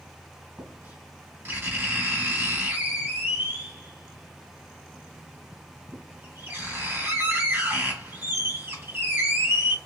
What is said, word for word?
(no speech)